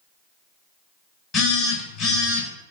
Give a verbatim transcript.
(no speech)